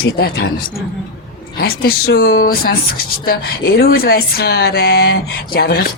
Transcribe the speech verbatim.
гэдэг та нарт. Хайртай шүү сонсогчдоо эрүүл байсгаарай. Жаргалтай